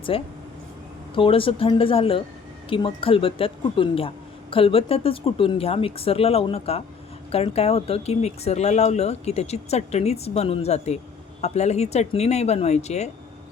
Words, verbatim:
थोडंसं थंड झालं की मग खलबत्त्यात कुटून घ्या. खलबत्त्यातच कुटून घ्या, मिक्सरला लावू नका. कारण काय होतं की मिक्सरला लावलं की त्याची चटणीच बनून जाते. आपल्याला ही चटणी नाही बनवायची आहे,